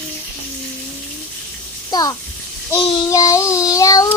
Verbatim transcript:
ต่ออีไง